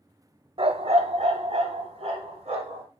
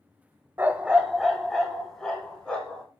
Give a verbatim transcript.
(no speech)